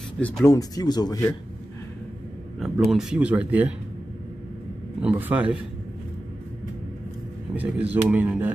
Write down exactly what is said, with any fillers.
this blown fuse over here. That blown fuse right there. Number five. Let me see if I can zoom in on that.